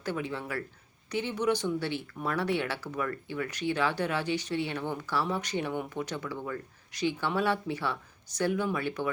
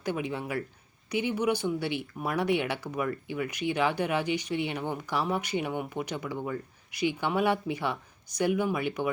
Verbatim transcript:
பத்து வடிவங்கள். திரிபுர சுந்தரி, மனதை அடக்குபவள். இவள் ஸ்ரீ ராஜராஜேஸ்வரி எனவும் காமாட்சி எனவும் போற்றப்படுபவள். ஸ்ரீ கமலாத்மிகா, செல்வம் அளிப்பவள்.